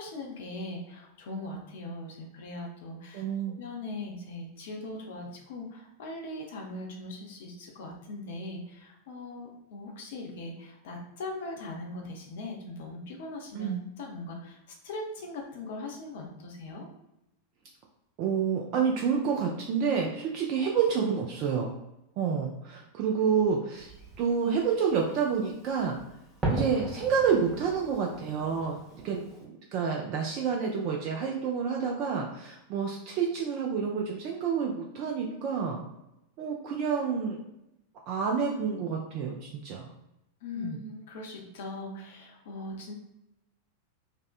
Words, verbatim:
하시는 게 좋은 것 같아요. 이제 그래야 또 음. 수면의 이제 질도 좋아지고 빨리 잠을 주무실 수 있을 것 같은데 어 뭐 혹시 이렇게 낮잠을 자는 거 대신에 좀 너무 피곤하시면 음. 살짝 뭔가 스트레칭 같은 걸 하시는 건 어떠세요? 어 아니 좋을 것 같은데 솔직히 해본 적은 없어요. 어. 그리고 또 해본 적이 없다 보니까 이제 생각을 못 하는 것 같아요. 이렇게 그러니까 낮 시간에도 뭐 이제 활동을 하다가 뭐 스트레칭을 하고 이런 걸 좀 생각을 못 하니까 어 그냥 안 해본 것 같아요 진짜. 음. 음 그럴 수 있죠. 어 진